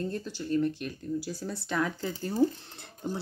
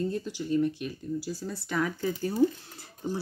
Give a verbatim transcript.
तो चलिए मैं खेलती हूँ। जैसे मैं स्टार्ट करती हूँ तो मुझे